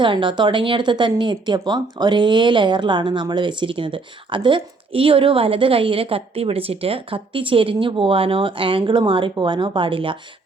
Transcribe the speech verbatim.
കണ്ടോ തുടങ്ങിയിടത്ത് തന്നെ എത്തിയപ്പോൾ ഒരേ ലെയറിലാണ് നമ്മൾ വെച്ചിരിക്കുന്നത്. അത് ഈ ഒരു വലത് കയ്യിൽ കത്തി പിടിച്ചിട്ട് കത്തി ചെരിഞ്ഞു പോകാനോ ആംഗിൾ മാറിപ്പോവാനോ പാടില്ല.